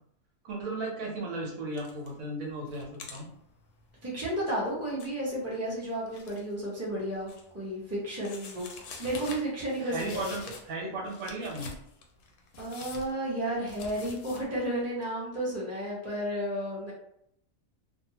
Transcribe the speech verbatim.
मतलब लाइक कैसी मतलब स्टोरी आपको पसंद दिन में उसे आ सकता हूँ। फिक्शन बता दो कोई भी ऐसे बढ़िया से जो आपने पढ़ी हो, सबसे बढ़िया कोई फिक्शन बुक। मेरे को भी फिक्शन ही पसंद है। हैरी पॉटर, हैरी पॉटर पढ़ी है आपने? आ, यार हैरी पॉटर मैंने नाम तो सुना है पर